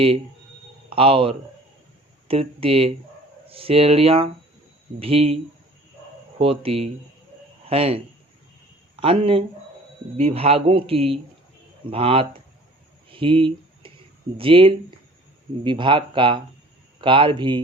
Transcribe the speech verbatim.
और तृतीय श्रेणियाँ भी होती हैं। अन्य विभागों की भांति ही जेल विभाग का कार्य भी